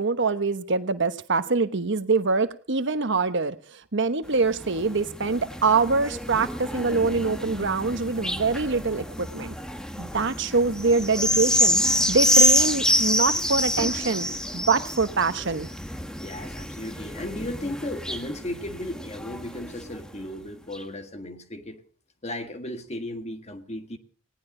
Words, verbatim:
don't always get the best facilities, they work even harder. Many players say they spend hours practicing alone in open grounds with very little equipment. That shows their dedication. They train not for attention, but for passion. Yeah, absolutely. And do you think the women's cricket will ever become such a global forward as the men's cricket? Like, will stadium be completely?